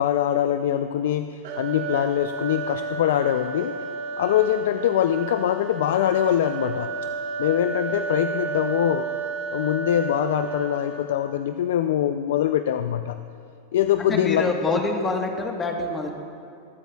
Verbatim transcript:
బాగా ఆడాలని అనుకుని, అన్ని ప్లాన్‌లేసుకొని కష్టపడి ఆడామండి. ఆ రోజేంటంటే వాళ్ళు ఇంకా మాకంటే బాగా ఆడేవాళ్ళే అనమాట. మేమేంటంటే ప్రయత్నిద్దాము, ముందే బాగా ఆడుతున్నాం ఆగిపోతే అవ్వదని చెప్పి మేము మొదలుపెట్టామనమాట. ఏదో అంటే కొద్దిగా మీరు లక్ బౌలింగ్ మొదలెట్టారా? బ్యాటింగ్ మొదలు